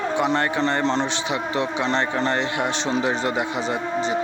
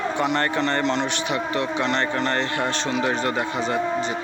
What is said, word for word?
কানায় কানায় মানুষ থাকতো, কানায় কানায় সৌন্দর্য দেখা যেত।